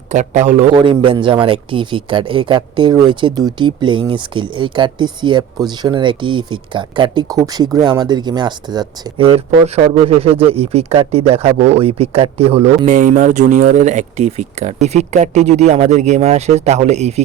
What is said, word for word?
কার্ডটা হলো করিম বেনজেমার একটি ইপিক কার্ড। এই কার্ডটির রয়েছে দুইটি প্লেইং স্কিল। এই কার্ডটি সিএফ পজিশনের একটি ইপিক কার্ড। কার্ডটি খুব শীঘ্রই আমাদের গেমে আসতে যাচ্ছে। এরপর সর্বশেষে যে ইপিক কার্ডটি দেখাবো ওই ইপিক কার্ডটি হলো নেইমার জুনিয়রের একটি ইপিক কার্ড। ইপিক কার্ডটি যদি আমাদের গেমে আসে তাহলে ইপিক